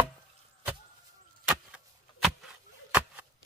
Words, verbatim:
(no speech)